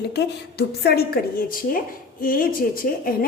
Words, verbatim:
એટલે કે ધૂપસળી કરીએ છીએ એ જે છે એને